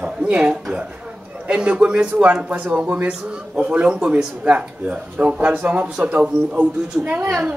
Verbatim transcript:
Nie. Yeah. En ne gomesu wan parce on gomesu o folon gomesu ka. Yeah. Donc quand on a pour sortir au tout.